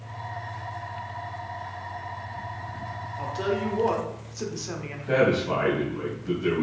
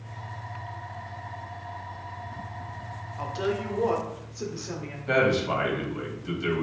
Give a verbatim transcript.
Satisfied, like that there